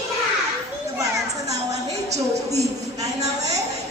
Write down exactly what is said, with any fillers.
बाळाचं नाव आहे ज्योती. काय नाव आहे?